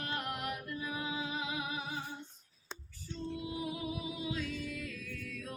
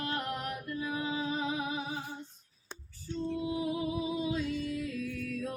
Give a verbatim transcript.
Agnes.